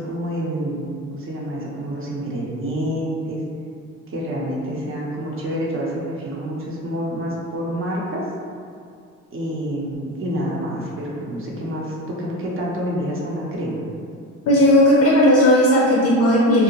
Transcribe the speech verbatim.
como en, ¿cómo se llama eso? Como los ingredientes, que realmente sean como chévere. Yo a veces me fijo mucho es mo- más por marcas y, y nada más, pero no sé qué más. ¿Tú qué, qué tanto le miras a una crema? Pues yo digo que primero es revisar qué tipo de piel